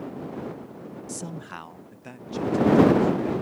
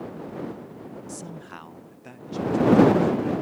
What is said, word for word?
Somehow, that gentle